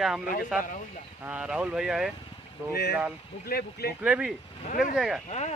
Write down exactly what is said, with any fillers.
हम लोग के साथ हाँ राहुल भैया है तो फिलहाल बुकले बुकले बुकले भी बुकले भी जाएगा।